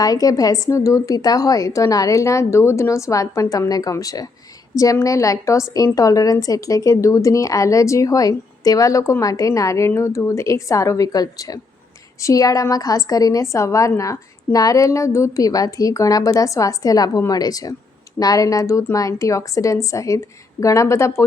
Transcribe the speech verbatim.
ગાય કે ભેંસનું દૂધ પીતા હોય તો નારિયેળના દૂધનો સ્વાદ પણ તમને ગમશે. જેમને લેક્ટોઝ ઇન્ટોલરન્સ એટલે કે દૂધની એલર્જી હોય તેવા લોકો માટે નારિયેળનું દૂધ એક સારો વિકલ્પ છે. શિયાળામાં ખાસ કરીને સવારના નારિયેળનું દૂધ પીવાથી ઘણા બધા સ્વાસ્થ્ય લાભો મળે છે. નારિયેળના દૂધમાં એન્ટીઓક્સિડન્ટ સહિત ઘણા બધા